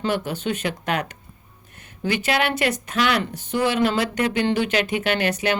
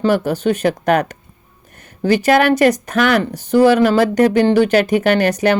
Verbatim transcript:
सकारात्मक असू शकतात. विचारांचे स्थान सुवर्ण मध्यबिंदूच्या ठिकाणी असल्यामुळे